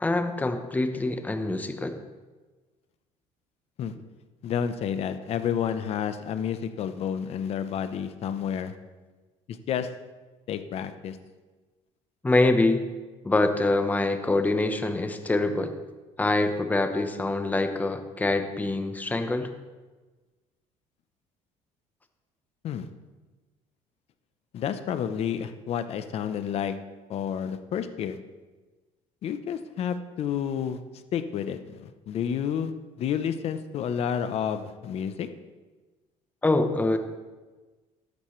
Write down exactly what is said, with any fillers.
I am completely unmusical. Hmm. Don't say that. Everyone has a musical bone in their body somewhere. It's just take practice. Maybe, but uh, my coordination is terrible. I probably sound like a cat being strangled. Hmm. That's probably what I sounded like for the first year. You just have to stick with it. Do you do you listen to a lot of music? Oh, uh,